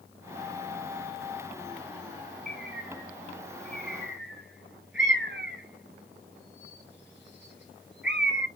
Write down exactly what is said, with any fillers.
(no speech)